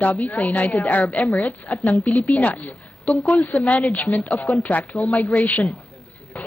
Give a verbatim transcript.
Dhabi sa United Arab Emirates at ng Pilipinas tungkol sa management of contractual migration.